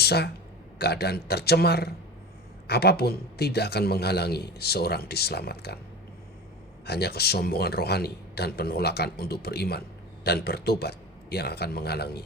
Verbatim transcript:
dosa, keadaan tercemar, apapun tidak akan menghalangi seorang diselamatkan. Hanya kesombongan rohani dan penolakan untuk beriman dan bertobat yang akan menghalangi